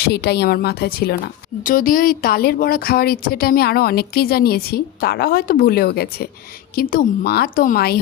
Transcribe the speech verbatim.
সেটাই আমার মাথায় ছিল না। যদিও এই তালের বড়া খাওয়ার ইচ্ছেটা আমি আরও অনেককেই জানিয়েছি, তারা হয়তো ভুলেও গেছে, কিন্তু মা তো মাই